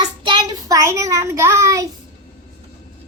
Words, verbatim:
Last and final ആണ് guys.